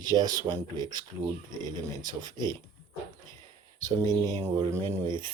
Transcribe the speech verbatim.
just want to exclude the elements of A. So meaning we'll remain with